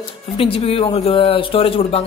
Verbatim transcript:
Fifteen GB உங்களுக்கு storage கொடுப்பாங்க.